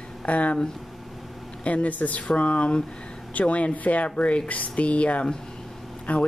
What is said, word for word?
Um, and this is from Joann Fabrics, the um,